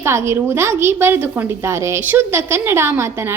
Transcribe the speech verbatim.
ಾಗಿರುವುದಾಗಿ ಬರೆದುಕೊಂಡಿದ್ದಾರೆ. ಶುದ್ಧ ಕನ್ನಡ ಮಾತನಾಡಿ